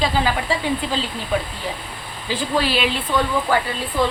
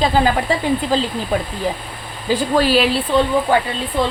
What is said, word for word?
क्या करना पड़ता है, प्रिंसिपल लिखनी पड़ती है। बेशक वो ईयरली सोल्व हो, क्वार्टरली सोल्व